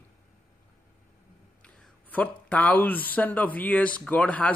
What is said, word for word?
For thousands of years, God has